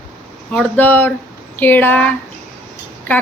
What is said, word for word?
હળદર, કેળા,